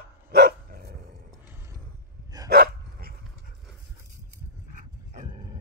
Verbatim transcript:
(no speech)